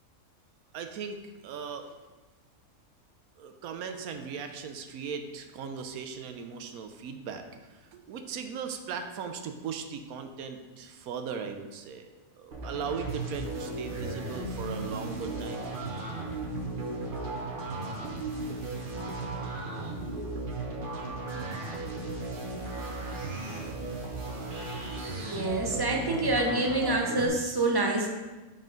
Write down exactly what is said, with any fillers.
I think uh, comments and reactions create conversation and emotional feedback, which signals platforms to push the content further, I would say, uh, allowing the trend to stay visible for a longer time. Yes, I think you are giving answers so nice.